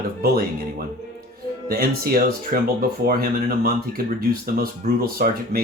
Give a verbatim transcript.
of bullying anyone. The N C Os trembled before him, and in a month he could reduce the most brutal sergeant major